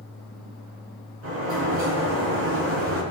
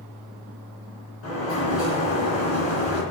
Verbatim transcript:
(no speech)